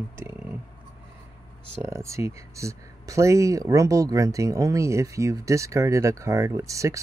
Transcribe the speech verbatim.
So let's see. It says play Rumble Grunting only if you've discarded a card with six